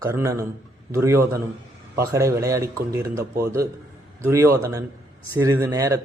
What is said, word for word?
கர்ணனும் துரியோதனும் பகடை விளையாடிக் கொண்டிருந்த போது துரியோதனன் சிறிது நேர